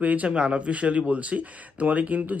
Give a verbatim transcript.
page আমি unofficially বলছি, তোমাদের কিন্তু